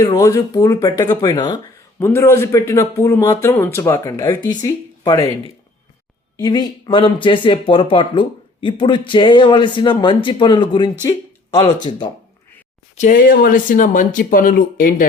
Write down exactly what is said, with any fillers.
రోజు పూలు పెట్టకపోయినా ముందు రోజు పెట్టిన పూలు మాత్రం ఉంచబాకండి, అవి తీసి పడేయండి. ఇవి మనం చేసే పొరపాట్లు. ఇప్పుడు చేయవలసిన మంచి పనుల గురించి ఆలోచిద్దాం. చేయవలసిన మంచి పనులు ఏంటంటే